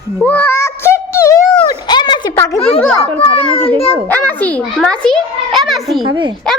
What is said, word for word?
ওয়া কি কিউট। এ মাসি পাখি বুঝবো খাবে নাকি দেখো। এ মাসি মাসি এ মাসি খাবে।